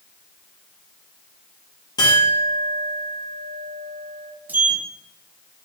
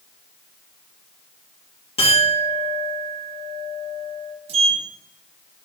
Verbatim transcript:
(no speech)